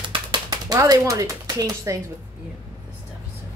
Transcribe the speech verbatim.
Well, they wanted to change things with, you know, this stuff. So.